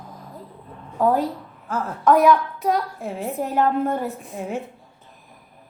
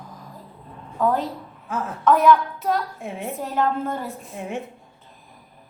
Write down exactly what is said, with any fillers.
Ay. Aa. Ayakta evet. Selamlarız. Evet.